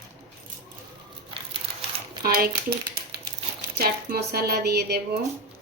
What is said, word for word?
আর একটু চাট মশলা দিয়ে দেব।